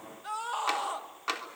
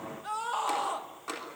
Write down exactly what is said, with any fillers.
(no speech)